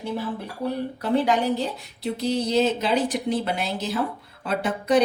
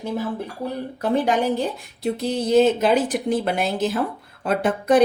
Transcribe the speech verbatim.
चटनी में हम बिल्कुल कम ही डालेंगे क्योंकि ये गाढ़ी चटनी बनाएंगे हम। और ढककर